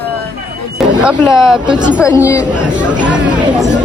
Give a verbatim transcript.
Hop là, petit panier.